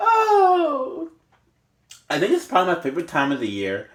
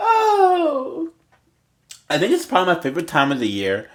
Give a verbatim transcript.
Oh. I think it's probably my favorite time of the year